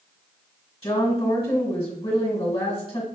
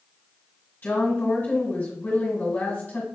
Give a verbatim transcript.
John Thornton was whittling the last